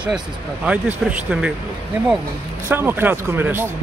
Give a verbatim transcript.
šesnaest. Ajde, ispričajte mi. Ne mogu. Samo kratko mi reći.